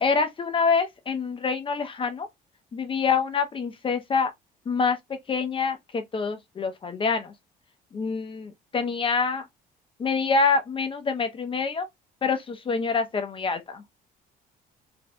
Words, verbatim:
Érase una vez en un reino lejano, vivía una princesa más pequeña que todos los aldeanos. Mm, tenía, medía menos de metro y medio, pero su sueño era ser muy alta.